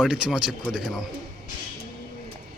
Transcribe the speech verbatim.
Quality মাছ check করে দেখে নাও।